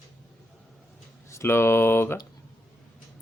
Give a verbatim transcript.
స్లోగా